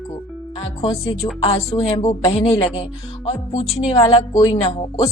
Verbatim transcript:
को आंखों से जो आंसू हैं वो बहने लगे और पूछने वाला कोई ना हो। उस